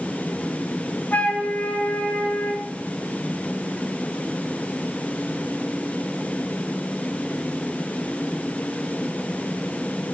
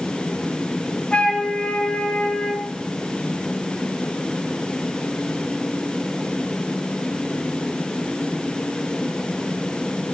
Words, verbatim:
(no speech)